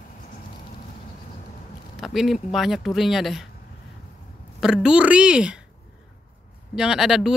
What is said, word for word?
Tapi ini banyak durinya deh. Berduri. Jangan ada duri.